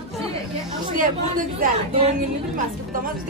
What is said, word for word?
İşte burada güzel. Doğum gününü bilmez, kutlamaz.